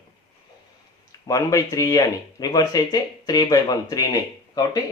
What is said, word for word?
one by three అని, reverse అయితే three by one త్రీనే కాబట్టి